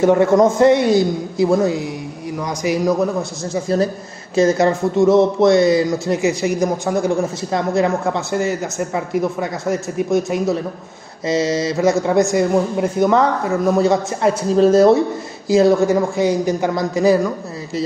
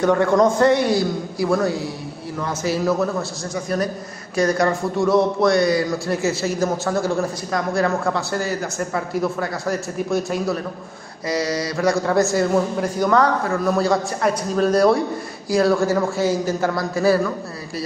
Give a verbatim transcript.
te lo reconoce y, y bueno, y, y nos hace irnos bueno, con esas sensaciones que de cara al futuro pues nos tiene que seguir demostrando que lo que necesitábamos, que éramos capaces de, de hacer partidos fuera de casa de este tipo, de esta índole, ¿no? Eh, es verdad que otras veces hemos merecido más, pero no hemos llegado a este nivel de hoy y es lo que tenemos que intentar mantener, ¿no? Eh, que